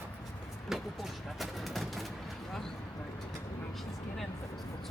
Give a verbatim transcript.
nie upuszczać. Tak, mam śliskie ręce.